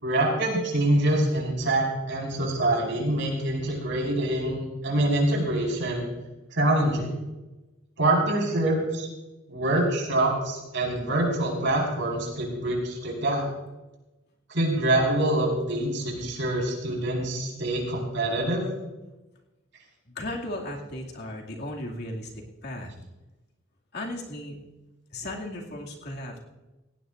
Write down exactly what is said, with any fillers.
Rapid changes in tech and society make integrating, I mean, integration challenging. Partnerships, workshops, and virtual platforms could bridge the gap. Could gradual updates ensure students stay competitive? Gradual updates are the only realistic path. Honestly, sudden reforms collapse